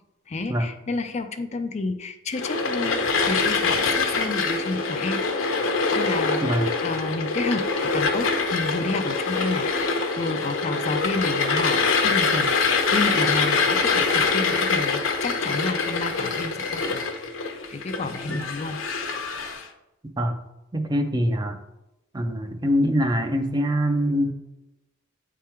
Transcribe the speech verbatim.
Thế Vâng. nên là khi học trung tâm thì chưa chắc, ơ, là không phải xuất ra một cái gì của em. Nên là, Vâng. ờ, mình kết hợp càng tốt, mình vừa đi học ở trung tâm này, vừa có có giáo viên để mình hỏi khi mình cần. Nhưng mà lần nào mình cũng tự học thêm nữa thì chắc chắn là tương lai của em sẽ không được cái kết quả mà em muốn luôn. Ờ, thế thế thì, ờ, ờ, em nghĩ là em sẽ